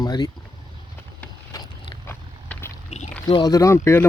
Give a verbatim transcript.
மாதிரி. ஸோ அதுதான் பேர்ல